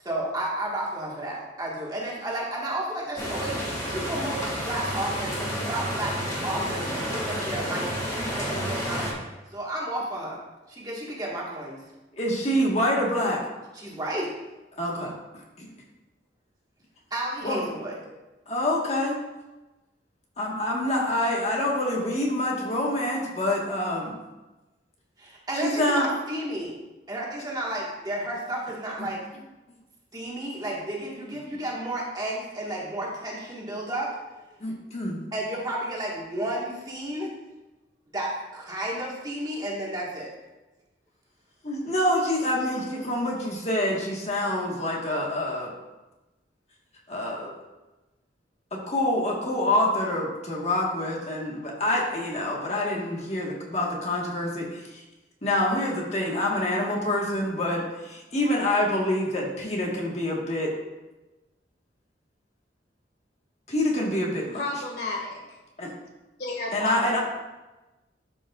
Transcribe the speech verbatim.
So I, I rock with her for that. I do. And then I like, and I also like that she's always super more black authors, black authors. So I'm off for her. She could, she could get my coins. Is she white or black? She's white. Okay. Ali Hazelwood. Okay. I'm, I'm not, I, I don't really read much romance, but, um. And it's not steamy. And I think she's not like, that her stuff is not like steamy. Like, they give, you give, you get more angst and like more tension build up. And you'll probably get like one scene that's kind of steamy, and then that's it. No, she, I mean, she, from what you said, she sounds like a, a, a, a cool, a cool author to, to rock with, and but I, you know, but I didn't hear the, about the controversy. Now, here's the thing: I'm an animal person, but even I believe that PETA can be a bit, PETA can be a bit problematic, and and I, and I